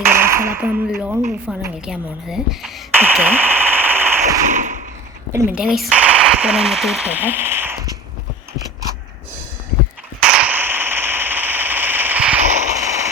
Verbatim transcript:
അപ്പോൾ നമ്മൾ ലോങ് റൂഫാണ് കളിക്കാൻ പോകുന്നത്. ഓക്കെ, ഒരു മിനിറ്റ് ഗൈസ്, ഇപ്പോൾ നമ്മൾ തീർത്തോട്ടെ.